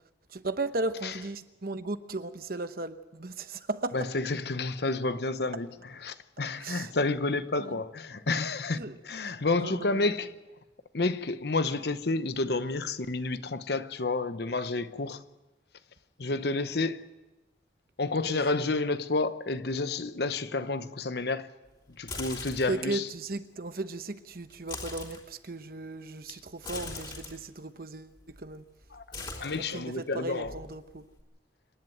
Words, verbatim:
Tu te rappelles tout à l'heure quand tu dis que c'est mon ego qui remplissait la salle? Bah, c'est ça. Bah, c'est exactement ça, je vois bien ça, mec. Ça rigolait pas, quoi. Bah, en tout cas, mec, mec, moi, je vais te laisser. Je dois dormir. C'est minuit trente-quatre, tu vois. Demain, j'ai cours. Je vais te laisser. On continuera le jeu une autre fois. Et déjà, je- là, je suis perdant, du coup, ça m'énerve. Du coup, je te dis à T'inquiète, je plus. sais que, en fait, je sais que tu, tu vas pas dormir parce que je, je suis trop fort, mais je vais te laisser te reposer quand même. Ah, mec, je suis Après un une mauvais défaite pareille, il a perdant, besoin de repos.